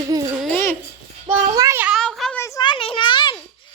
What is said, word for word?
บอกว่าอย่าเอาเข้าไปซ่อนในนั้น